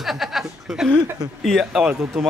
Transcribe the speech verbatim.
E, ó, tô tomando